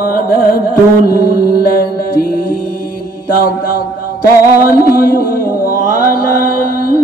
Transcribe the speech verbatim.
التي تطلع على